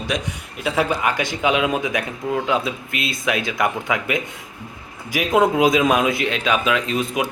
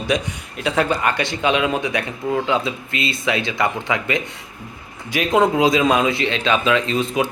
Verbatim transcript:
এটা থাকবে আকাশি কালারের মধ্যে। দেখেন পুরোটা আপনার ফ্রি সাইজের কাপড় থাকবে, যে কোনো গ্রোথের মানুষই এটা আপনারা ইউজ করতে